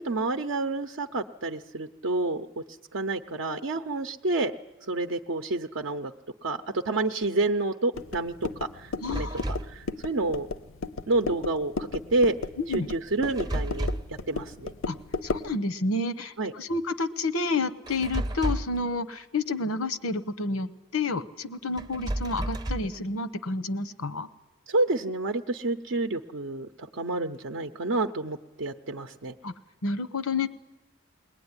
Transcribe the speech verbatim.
ちょっと周りがうるさかったりすると落ち着かないから、イヤホンして、それでこう静かな音楽とか、あとたまに自然の音、波とか雨とか、そういうのをの動画をかけて集うん。中するみたいにやってますね。あ、そうなんですね。はい。そういう形でやっていると、その YouTube 流していることによって、仕事の効率も上がったりするなって感じますか？そうですね、割と集中力高まるんじゃないかなと思ってやってますね。あ、なるほどね。